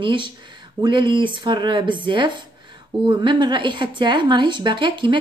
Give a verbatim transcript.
نيش ولا لي صفر بزاف، ومام الرائحه تاعه ما راهيش باقيه كيما